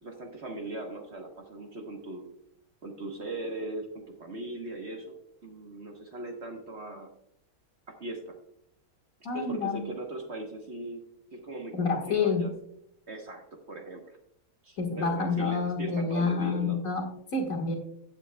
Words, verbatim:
es bastante familiar, ¿no? O sea, la pasas mucho con tu, con tus seres, con tu familia y eso. Mm, No se sale tanto a, a fiesta. Pues Ay, porque sé que no. en otros países sí, sí es como muy común que vayas. Brasil, Exacto, por ejemplo. que se Pero en pasan Brasil es todos de fiesta todos los días, viaje y ¿no? todo. Sí, también.